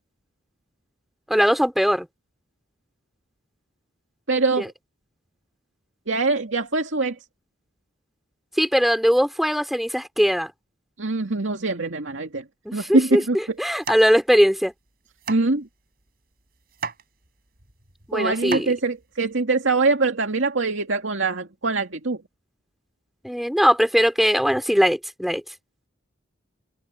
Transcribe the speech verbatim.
O las dos son peor. Pero Bien. ya, e- ya fue su ex. Sí, pero donde hubo fuego, cenizas quedan. Mm, no siempre, mi hermana, ¿viste? No siempre. Hablo de la experiencia. Mm. Con Bueno, alguien que esté, sí. cer- que esté interesado ella, pero también la puede quitar con la, con la actitud. Eh, no, prefiero que, bueno, sí, la ex, la ex.